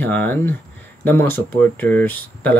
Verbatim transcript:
ng mga supporters talaga